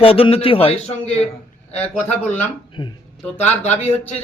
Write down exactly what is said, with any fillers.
পদোন্নতি হয় সঙ্গে কথা বললাম, তো তার দাবি হচ্ছে